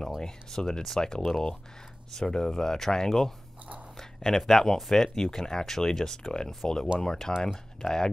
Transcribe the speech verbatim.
so that it's like a little sort of uh, triangle. And if that won't fit, you can actually just go ahead and fold it one more time diagonally.